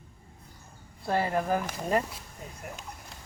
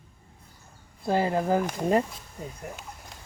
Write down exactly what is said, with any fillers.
চার হাজার দিচ্ছে না